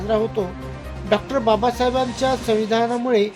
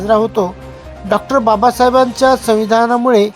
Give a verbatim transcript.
साजरा होतो. डॉक्टर बाबासाहेबांच्या संविधानामुळे